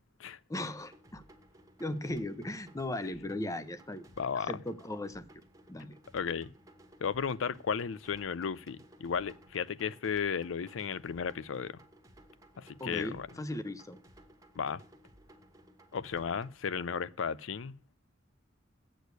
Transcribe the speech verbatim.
Ok, ok. No vale, pero ya, ya está bien. Va, va. Acepto todo desafío. Dale. Ok. Te voy a preguntar cuál es el sueño de Luffy. Igual, fíjate que este lo dice en el primer episodio. Así que, Ok, bueno, fácil he visto. va. Opción A, ser el mejor espadachín.